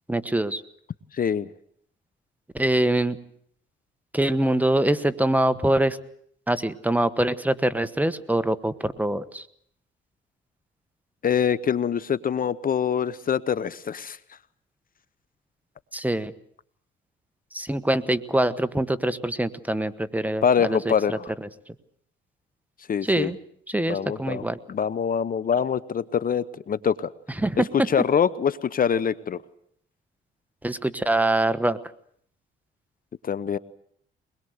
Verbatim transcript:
mechudos. Sí. Em, que el mundo esté tomado por, ex- así, tomado por extraterrestres o, ro- o por robots. Eh, que el mundo esté tomado por extraterrestres. Sí, cincuenta y cuatro punto tres por ciento también prefiere a Parejo, los parejo. extraterrestres. Sí, sí. Sí, sí, está Vamos, como vamos, igual. vamos, vamos, vamos, extraterrestre. Me toca. ¿Escuchar rock o escuchar electro? Escuchar rock. Yo también.